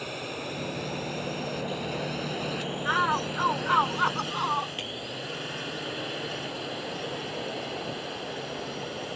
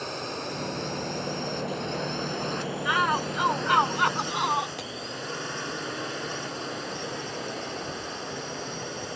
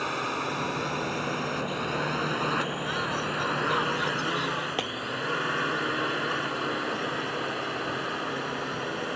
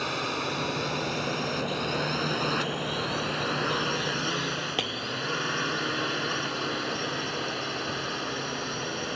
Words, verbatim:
(no speech)